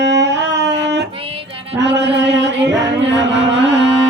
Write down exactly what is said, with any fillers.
Namaste.